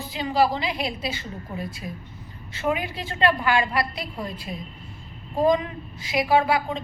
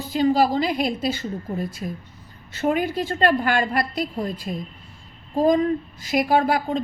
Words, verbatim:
পশ্চিম গগনে হেলতে শুরু করেছে। শরীর কিছুটা ভার ভাত্তিক হয়েছে। কোন শেকড় বাকড়